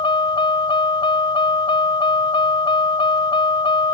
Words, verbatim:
(no speech)